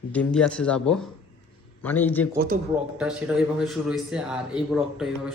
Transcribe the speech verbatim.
ডিম দিয়ে আছে যাব, মানে এই যে গত ব্লগটা সেটা এইভাবে শুরু হয়েছে আর এই ব্লগটা এইভাবে